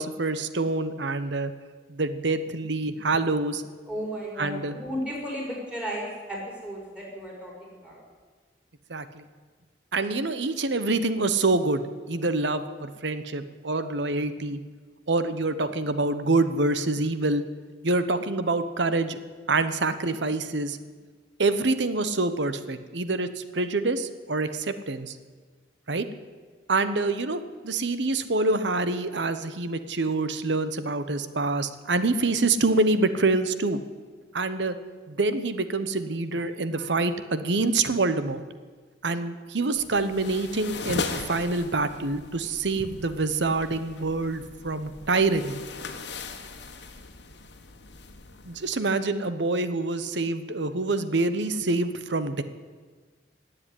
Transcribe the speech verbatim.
Philosopher's Stone and uh, the Deathly Hallows. Oh my god, And uh, beautifully picturized episodes that you are talking about. exactly. And you know, each and everything was so good, either love or friendship or loyalty, or you're talking about good versus evil, you're talking about courage and sacrifices. Everything was so perfect, either it's prejudice or acceptance, right? And uh, you know, the series follow Harry as he matures, learns about his past, and he faces too many betrayals too. And uh, then he becomes a leader in the fight against Voldemort. And he was culminating in a final battle to save the wizarding world from tyranny. Just imagine a boy who was saved, uh, who was barely saved from death.